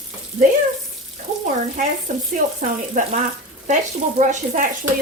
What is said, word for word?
This corn has some silks on it, but my vegetable brush is actually